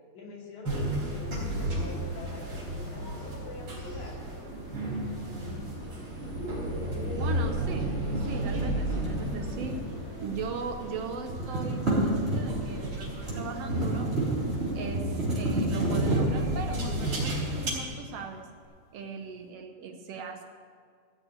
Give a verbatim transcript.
Bueno, sí, sí, realmente sí, realmente sí. Yo, yo estoy convencida de que el que trabajan duro es, eh, lo puede lograr, pero cuando tú, tú sabes, el, el, el se hace.